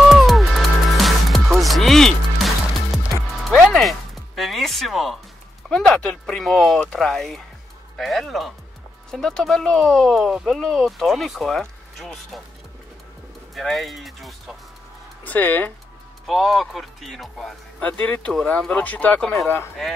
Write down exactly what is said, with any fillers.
Così. Bene. Benissimo. Com'è andato il primo try? Bello. Sei andato bello, bello tonico, giusto, eh? Giusto. Direi giusto. Sì? Un po' cortino quasi. Addirittura? Velocità no, com'era? No. Eh.